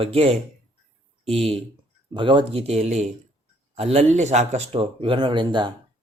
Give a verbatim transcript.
ಬಗ್ಗೆ ಈ ಭಗವದ್ಗೀತೆಯಲ್ಲಿ ಅಲ್ಲಲ್ಲಿ ಸಾಕಷ್ಟು ವಿವರಣೆಗಳಿಂದ